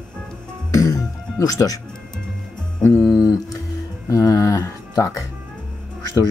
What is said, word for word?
Ну что ж, так, что же